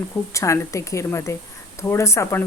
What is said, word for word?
खूप छान येते खीरमध्ये. थोडंसं आपण